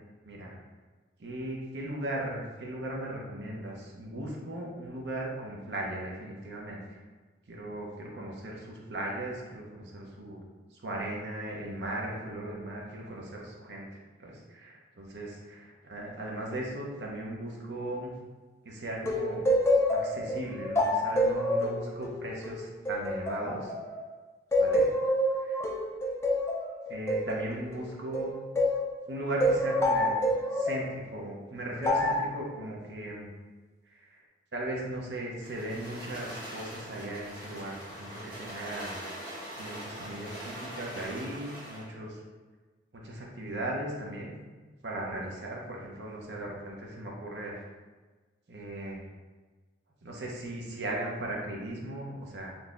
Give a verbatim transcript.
Mira, ¿qué, qué lugar, qué lugar me recomiendas? Busco un lugar con playa, definitivamente. Quiero, quiero conocer sus playas, quiero conocer su, su arena, el mar, el color del mar, quiero conocer a su gente, ¿sabes? Entonces, a- además de eso, también busco que sea algo accesible, ¿no? O sea, no, no busco precios tan elevados, ¿vale? Eh, también busco un lugar que sea como céntrico. Me refiero a céntrico como que mm, tal vez no se, se den muchas cosas allá en ese lugar. Por ejemplo, que tenga mucha comida típica de ahí, muchos, muchas actividades también para realizar. Por ejemplo, no sé, de repente se me ocurre, eh, no sé si, si hagan paracaidismo, o sea,